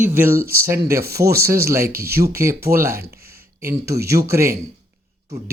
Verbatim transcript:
will send their forces like U K, Poland into Ukraine